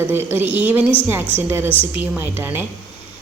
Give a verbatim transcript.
ഒരു ഈവനിങ് സ്നാക്സിൻ്റെ റെസിപ്പിയുമായിട്ടാണ്.